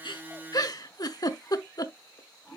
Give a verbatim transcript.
(no speech)